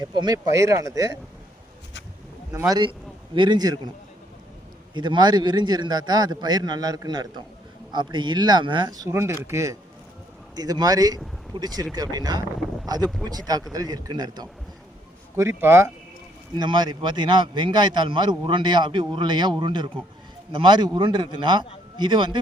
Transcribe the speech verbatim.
எப்போவுமே பயிரானது இந்த மாதிரி விரிஞ்சு இருக்கணும். இது மாதிரி விரிஞ்சு இருந்தால் தான் அது பயிர் நல்லா இருக்குன்னு அர்த்தம். அப்படி இல்லாமல் சுருண்டு இருக்குது, இது மாதிரி பிடிச்சிருக்கு அப்படின்னா அது பூச்சி தாக்குதல் இருக்குதுன்னு அர்த்தம். குறிப்பாக இந்த மாதிரி பார்த்திங்கன்னா வெங்காயத்தாள் மாதிரி உருண்டையாக அப்படியே உருளையாக உருண்டு இருக்கும். இந்த மாதிரி உருண்டு இருக்குன்னா இது வந்து